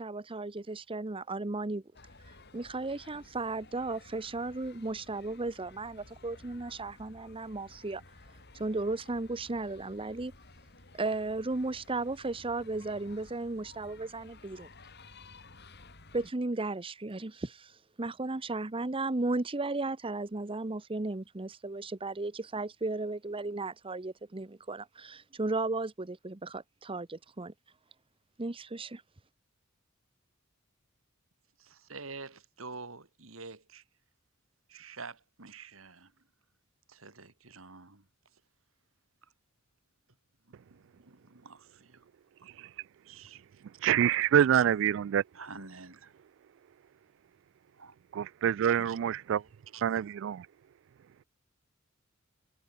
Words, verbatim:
مجتبی تارگتش کردیم و آره مانی بود. میخوای یکم فردا فشار رو مجتبی بذار. من البته خودتون نه شهروندم نه مافیا، چون درست هم گوش ندادم، ولی رو مجتبی فشار بذاریم، بذاریم مجتبی بزنه بیرون، بتونیم درش بیاریم. من خودم شهروندم. مونتی ولی حتی از نظر مافیا نمیتونسته باشه برای یکی فکت بیاره بگه ولی نه تارگتت نمیکنم، چون راه باز بوده که بخواد تارگت کنه. نکس باشه. سه دو یک شب میشه. تلگرام مافیا چیش بزنه بیرون در پنل گفت بذارین رو مجتبی بزنه بیرون.